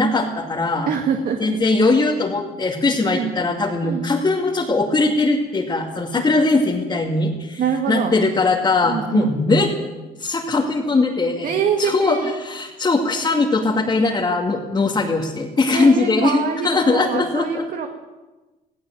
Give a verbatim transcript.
なかったから、全然余裕と思って福島行ったら多分もう花粉もちょっと遅れてるっていうか、その桜前線みたいになってるからか、もうめっちゃ花粉飛んでて、えー、超、超くしゃみと戦いながらの農作業してって感じで。そういう